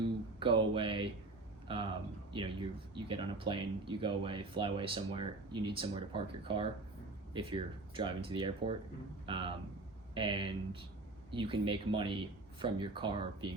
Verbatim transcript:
You go away, um, you know, you you get on a plane, you go away, fly away somewhere, you need somewhere to park your car if you're driving to the airport, mm-hmm. um, and you can make money from your car being